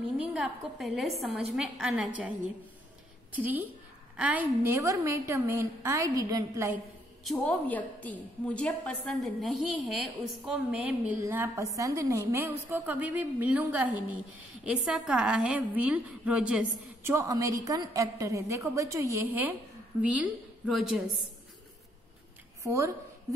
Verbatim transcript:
Meaning आपको पहले समझ में आना चाहिए। Three, I never met a man I didn't like. जो व्यक्ति मुझे पसंद नहीं है उसको मैं मिलना पसंद नहीं, मैं उसको कभी भी मिलूंगा ही नहीं, ऐसा कहा है विल रोजर्स, जो अमेरिकन एक्टर है। देखो बच्चों, ये है विल रोजर्स। फोर,